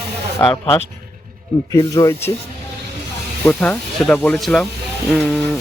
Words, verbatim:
আর first field রয়েছে কোথা সেটা বলেছিলাম